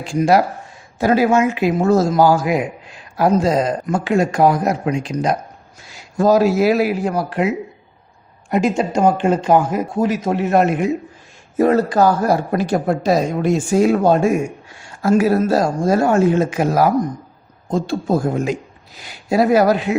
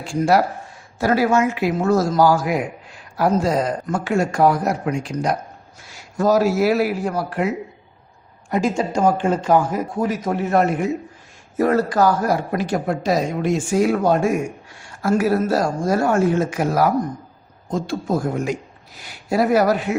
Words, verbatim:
இருக்கின்றார். தன்னுடைய வாழ்க்கை முழுவதுமாக அந்த மக்களுக்காக அர்ப்பணிக்கின்றார். இவ்வாறு ஏழை எளிய மக்கள், அடித்தட்டு மக்களுக்காக, கூலி தொழிலாளிகள், இவர்களுக்காக அர்ப்பணிக்கப்பட்ட இவருடைய செயல்பாடு அங்கிருந்த முதலாளிகளுக்கெல்லாம் ஒத்துப்போகவில்லை. எனவே அவர்கள்